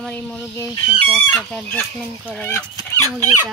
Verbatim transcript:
আমার এই মুরগির সাথে একসাথে অ্যাডজাস্টমেন্ট করাই মুরগিটা